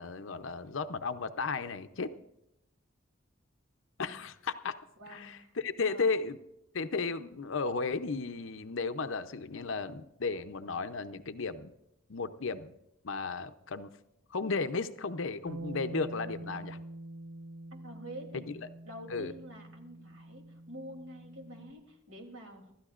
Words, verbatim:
uh, gọi là rót mật ong vào tai này chết. thế, thế, thế, thế, thế ở Huế thì nếu mà giả sử như là để muốn nói là những cái điểm, một điểm mà cần không thể miss, không thể không để được là điểm nào nhỉ? Anh vào Huế Thế chứ là đầu ừ. tiên là anh phải mua ngay cái vé để vào